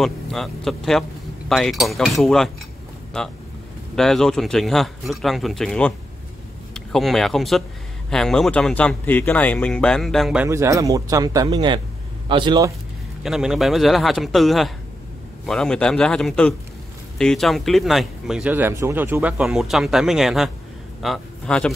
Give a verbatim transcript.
Đó, chất thép, tay còn cao su đây. Đó, Dezo chuẩn chỉnh ha, nước răng chuẩn chỉnh luôn, không mẻ không sứt, hàng mới một trăm phần trăm. Thì cái này mình bán đang bán với giá là một trăm tám mươi ngàn. À xin lỗi, cái này mình đang bán với giá là hai trăm bốn mươi ha. Bỏ ra mười tám giá hai trăm bốn mươi. Thì trong clip này mình sẽ giảm xuống cho chú bác còn một trăm tám mươi ngàn ha. Đó, hai trăm